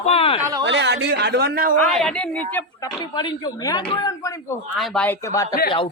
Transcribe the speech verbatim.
આડી આડવાન ના હોય આડી નીચે ટપ્પી પડીને કેવું મેં જોયો ને પડીને કહું આ બાઈક કે બાર ટપ્પી આઉટ